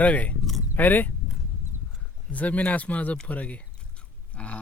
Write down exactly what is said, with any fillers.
फरक आहे काय रे, जमीन आसमानाचा फरक आहे.